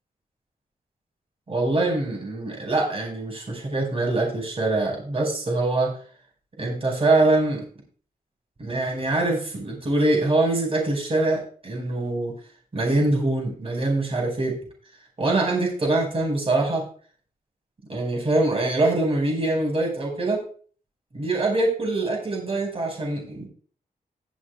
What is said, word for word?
والله م... م- لا يعني مش مش حكاية ميال لأكل الشارع، بس هو انت فعلا يعني عارف تقول ايه. هو ميزة أكل الشارع إنه مليان دهون، مليان مش عارف ايه. وأنا عندي اقتناع تام بصراحة، يعني فاهم، يعني الواحد لما بيجي يعمل دايت أو كده بيبقى بياكل الأكل الدايت عشان